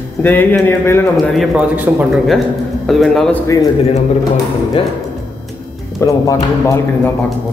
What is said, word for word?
இந்த ஏரியா நியர்பையில் நம்ம நிறைய ப்ராஜெக்ட்ஸும் பண்ணுறோங்க. அது வேணாலும் ஸ்க்ரீனில் தெரிய நம்பருக்கு கால் பண்ணுங்கள். இப்போ நம்ம பார்க்குறது பால்கனி தான் பார்க்க போகிறோம்.